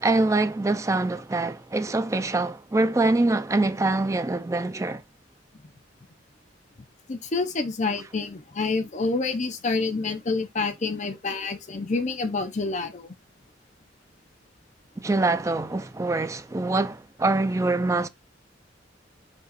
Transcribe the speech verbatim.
I like the sound of that. It's official. We're planning a- an Italian adventure. It feels exciting. I've already started mentally packing my bags and dreaming about gelato. Gelato, of course. What are your must